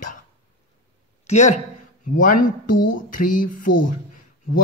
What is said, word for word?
Clear? one, two, three, four.